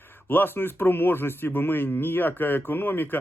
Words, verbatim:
власної спроможності, бо ми ніяка економіка.